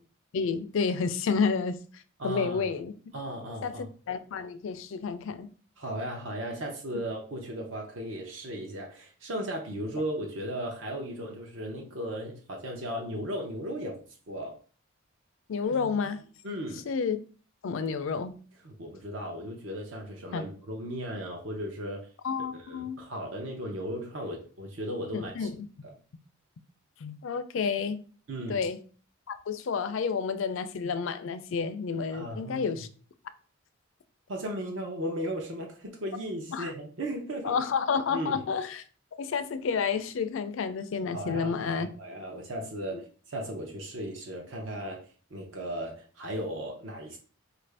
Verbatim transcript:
对对，很香的的美啊，味。嗯下次嗯嗯，来的话，你可以试看看。好呀好呀，下次过去的话可以试一下。剩下比如说，我觉得还有一种就是那个好像叫牛肉，牛肉也不错。牛肉吗？嗯。是什么牛肉？我不知道，我就觉得像是什么牛嗯，肉面啊，或者是嗯哦，烤的那种牛肉串，我我觉得我都蛮喜嗯嗯欢的。，OK，嗯对，还不错。还有我们的那些冷麦那些，你们应该有啊，试过吧？好像没有，我没有什么太多印象。哦，嗯，你下次可以来试看看这些那些冷好呀，好麦。呀，我下次下次我去试一试，看看那个还有哪一些。